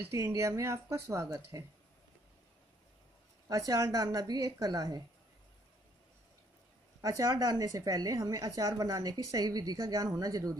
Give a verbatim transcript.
Healthy India में आपका स्वागत है। अचार डालना भी एक कला है। अचार डालने से पहले हमें अचार बनाने की सही विधि का ज्ञान होना जरूरी